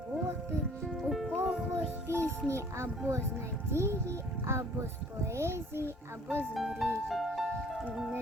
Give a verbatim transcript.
турботи, у когось пісні або з надії, або з поезії, або з мрії.